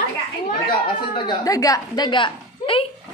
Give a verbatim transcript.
Daga, daga, asan daga? Daga, daga. Eh.